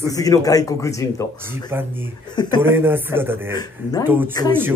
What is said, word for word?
薄着の外国人とジーパンにトレーナー姿でとうつをしよう